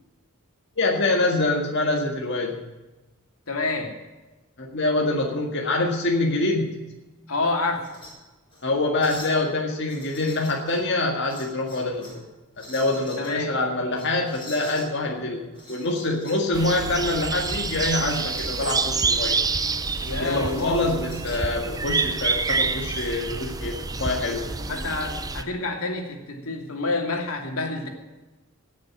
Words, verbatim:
في هتلاقي نازله اسمها نزله الوادي. تمام. هتلاقي وادي اللاطرون كده، عارف السجن الجديد؟ اه عارف. هو بقى هتلاقي قدام السجن الجديد الناحيه الثانيه، هتعدي تروح وادي اللاطرون، هتلاقي وادي اللاطرون يسال على الملاحات، هتلاقي ألف واحد يدل، والنص في نص المايه بتاع الملاحات دي في عين عزمه كده طالعه في نص المايه. لما بتخلص بتخش تاخد دش فيها ميه حلوه. حتى هترجع تاني في المايه المالحه هتتبهدل.